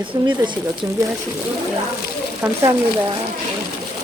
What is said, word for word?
수미드 씨가 준비하시고. 네. 감사합니다.